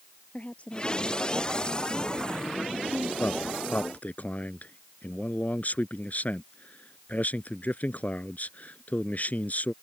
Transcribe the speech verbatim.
Perhaps it'll... Up, up they climbed, in one long sweeping ascent, passing through drifting clouds till the machine soared